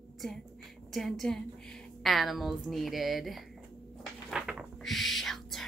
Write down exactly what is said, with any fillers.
dun, dun, dun. Animals needed. Shelter.